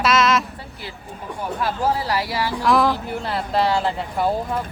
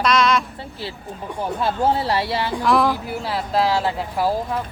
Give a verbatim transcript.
ตาสังเกตองค์ประกอบภาพรวมหลายๆอย่างมีผิวหน้าตาแล้วก็เขาครับ